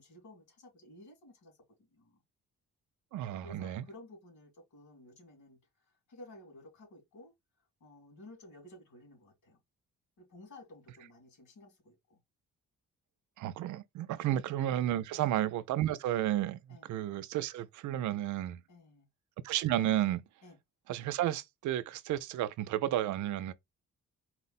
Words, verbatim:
즐거움을 찾아보자 이래서만 찾았었거든요. 아 그래서 네. 그런 부분을 쪼끔 요즘에는 해결하려고 노력하고 있고 어 눈을 좀 여기저기 돌리는 것 같아요. 그리고 봉사활동도 좀 많이 지금 신경 쓰고 있고. 아 그럼 아 근데 그러면은 회사 말고 다른 회사에 예. 그 스트레스를 풀려면은 예. 아 푸시면은 예. 사실 회사에 있을 때 그 스트레스가 좀 덜 받아요? 아니면은